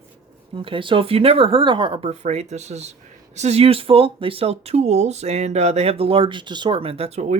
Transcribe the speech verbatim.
Okay, so if you've never heard of Harbor Freight, this is this is useful. They sell tools, and uh, they have the largest assortment. That's what we